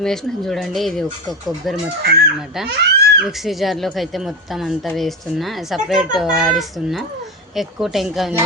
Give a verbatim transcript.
వేసిన చూడండి, ఇది ఒక్క కొబ్బరి మొత్తం అనమాట. మిక్సీ జార్లోకి అయితే మొత్తం అంతా వేస్తున్నా, సపరేట్ ఆడిస్తున్నా. ఎక్కువ టెంకాయ